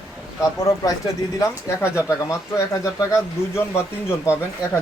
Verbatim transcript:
তারপরেও প্রাইসটা দিয়ে দিলাম এক হাজার টাকা, মাত্র এক হাজার টাকা, দুইজন বা তিনজন পাবেন এক হাজার